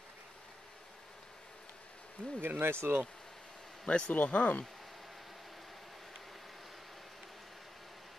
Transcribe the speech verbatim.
Ooh, we get a nice little, nice little hum.